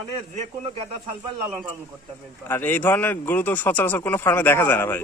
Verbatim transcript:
মানে যে কোনো গাদা ছালপাল লালন পালন করতে হবে। আর এই ধরনের গরু তো সচরাচর কোনো ফার্মে দেখা যায় না ভাই।